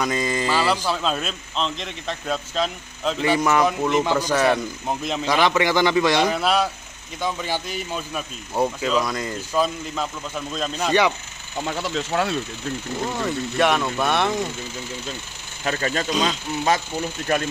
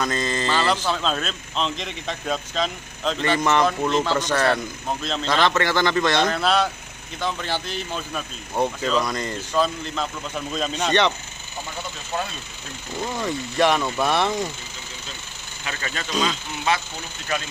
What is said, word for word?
malam sampai maghrib ongkir kita gratiskan uh, lima puluh persen. Monggo yang minat. Karena peringatan Nabi Bang. Karena kita memperingati Maulid Nabi. Oke Bang Anis. Diskon lima puluh persen monggo yang minat. Siap. Kamar kata biasa semuanya lho. Oh iya no Bang. Harganya cuma empat puluh tiga ribu lima ratus.